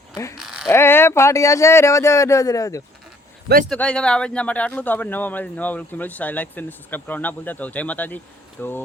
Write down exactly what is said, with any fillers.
એ ફાટી જશે. રહેવા દો રહેવા દો રહેવા દો બસ. તો ગાઈસ હવે આજના માટે આટલું. તો આપણે નવા મળે નવા વ્લોગથી મળીશું. લાઈક અને સબસ્ક્રાઈબ કરવાનું ના ભૂલતા. તો જય માતાજી. તો